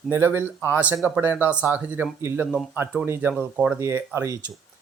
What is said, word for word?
നിലവിൽ ആശങ്കപ്പെടേണ്ട സാഹചര്യം ഇല്ലെന്നും അറ്റോർണി ജനറൽ കോടതിയെ അറിയിച്ചു.